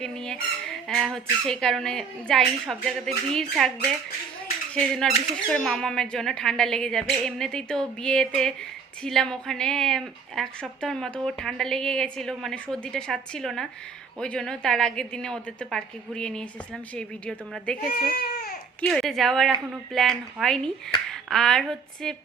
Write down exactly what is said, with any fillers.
নিয়ে হচ্ছে সেই কারণে যাইনি। সব জায়গাতে ভিড় থাকবে সেই জন্য, আর বিশেষ করে মামামের জন্য ঠান্ডা লেগে যাবে। এমনিতেই তো বিয়েতে ছিলাম ওখানে এক সপ্তাহের মতো, ও ঠান্ডা লেগে গেছিলো, মানে সর্দিটা সারছিল না, ওই জন্য তার আগের দিনে ওদের তো পার্কে ঘুরিয়ে নিয়ে এসেছিলাম, সেই ভিডিও তোমরা দেখেছো। কি হয়েছে, যাওয়ার এখনও প্ল্যান হয়নি। আর হচ্ছে